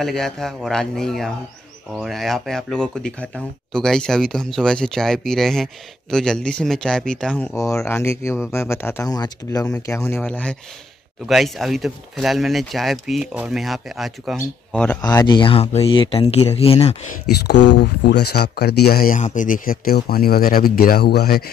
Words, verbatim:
कल गया था और आज नहीं गया हूँ और यहाँ पे आप लोगों को दिखाता हूँ। तो गाइस अभी तो हम सुबह से चाय पी रहे हैं, तो जल्दी से मैं चाय पीता हूँ और आगे के मैं बताता हूँ आज के ब्लॉग में क्या होने वाला है। तो गाइस अभी तो फ़िलहाल मैंने चाय पी और मैं यहाँ पे आ चुका हूँ और आज यहाँ पे ये टंकी रखी है ना, इसको पूरा साफ़ कर दिया है। यहाँ पे देख सकते हो पानी वगैरह भी गिरा हुआ है।